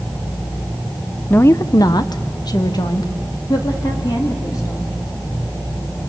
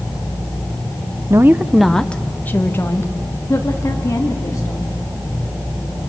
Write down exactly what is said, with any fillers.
No, you have not, she rejoined. You have left out the end of your story.